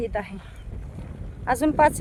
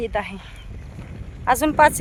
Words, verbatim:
येत आहे. अजून पाच